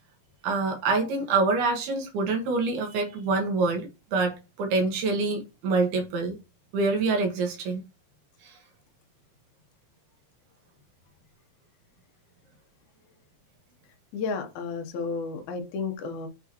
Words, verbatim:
Uh, I think our actions wouldn't only affect one world, but potentially multiple, where we are existing. Yeah, uh, so I think uh,